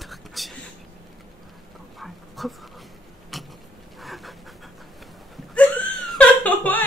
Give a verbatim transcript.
닥치.